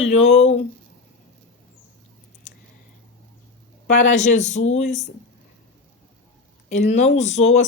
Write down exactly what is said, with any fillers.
olhou para Jesus, ele não usou a